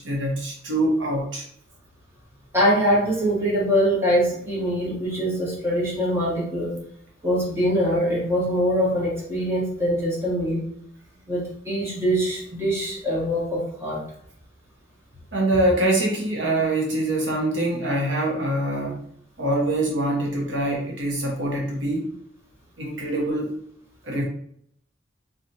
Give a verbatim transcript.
Yeah, that's true out. I had this incredible kaiseki meal, which is a traditional multi-course dinner. It was more of an experience than just a meal, with each dish dish a work of art. And uh, kaiseki, uh, it is uh, something I have uh, always wanted to try. It is supported to be incredible